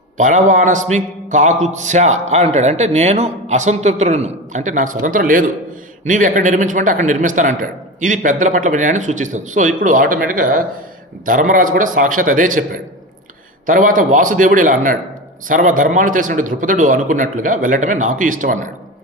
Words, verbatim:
పరవానస్మి కాకుత్స్య అంటాడు. అంటే నేను అసంతృప్తులను, అంటే నాకు స్వతంత్రం లేదు, నీవు ఎక్కడ నిర్మించమంటే అక్కడ నిర్మిస్తానంటాడు. ఇది పెద్దల పట్ల వినయాన్ని సూచిస్తుంది. సో ఇప్పుడు ఆటోమేటిక్గా ధర్మరాజు కూడా సాక్షాత్ అదే చెప్పాడు. తర్వాత వాసుదేవుడు ఇలా అన్నాడు, సర్వధర్మాలు తెలిసినటువంటి ద్రుపదుడు అనుకున్నట్లుగా వెళ్ళటమే నాకు ఇష్టం అన్నాడు.